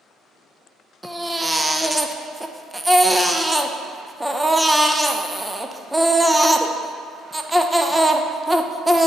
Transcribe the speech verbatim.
(no speech)